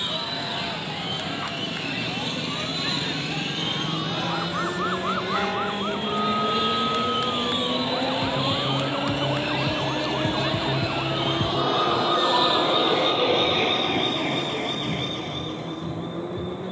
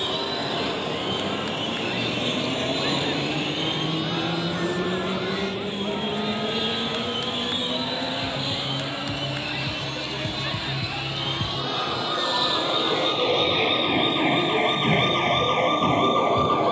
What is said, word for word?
(no speech)